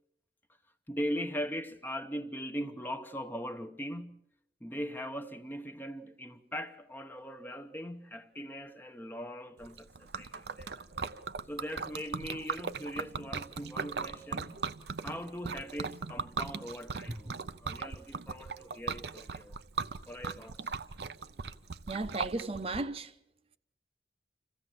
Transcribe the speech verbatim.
Daily habits are the building blocks of our routine. They have a significant impact on our well being, happiness, and long term success, I can say. So that's made me, you know, curious to ask you one question. How do habits compound over time? Uh, we are looking forward to hearing from you. What are your thoughts? Yeah, thank you so much.